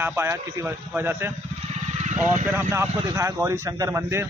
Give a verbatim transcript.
आ पाया किसी वजह से। और फिर हमने आपको दिखाया गौरी शंकर मंदिर।